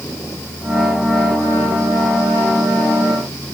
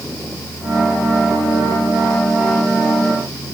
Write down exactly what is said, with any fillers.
(no speech)